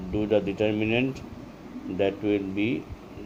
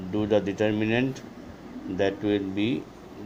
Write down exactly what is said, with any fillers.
do the determinant, that will be